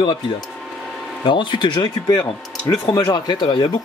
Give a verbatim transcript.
rapide. Alors ensuite je récupère le fromage à raclette. Alors il y a beaucoup